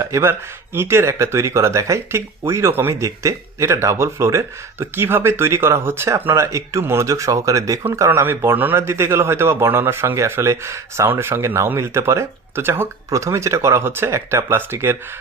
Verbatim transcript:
এবার ইটের একটা তৈরি করা দেখাই, ঠিক ওই রকমই দেখতে, এটা ডাবল ফ্লোরের। তো কিভাবে তৈরি করা হচ্ছে আপনারা একটু মনোযোগ সহকারে দেখুন, কারণ আমি বর্ণনা দিতে গেলে হয়তো বা বর্ণনার সঙ্গে আসলে সাউন্ডের সঙ্গে নাও মিলতে পারে। তো যাই হোক, প্রথমে যেটা করা হচ্ছে, একটা প্লাস্টিকের